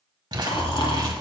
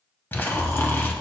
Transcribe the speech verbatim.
(no speech)